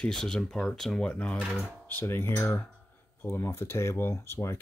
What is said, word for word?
pieces and parts and whatnot are sitting here. Pull them off the table. That's why I